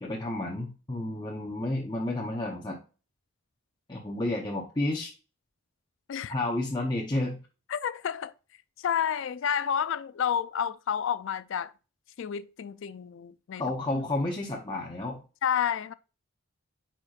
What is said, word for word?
อย่าไปทำหมัน อืม มันไม่ มันไม่ธรรมชาติของสัตว์ แต่ผมก็อยากจะบอก Fish how is not nature ใช่ ใช่ เพราะว่ามัน เราเอาเขาออกมาจากชีวิตจริง ๆ ใน เขา เขา เขาไม่ใช่สัตว์ป่าแล้ว ใช่ค่ะ